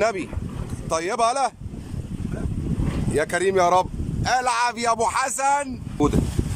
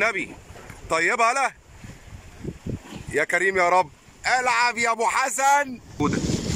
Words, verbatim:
نبي طيبها له يا كريم يا رب. العب يا ابو حسن.